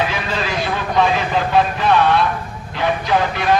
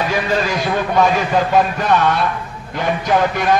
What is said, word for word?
राजेंद्र देशमुख माजी सरपंच यांच्या वतीनं